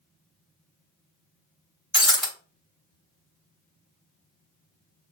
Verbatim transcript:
(no speech)